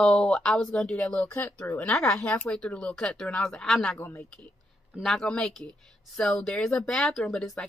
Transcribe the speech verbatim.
So I was going to do that little cut through. And I got halfway through the little cut through and I was like, I'm not going to make it. I'm not going to make it. So there is a bathroom, but it's like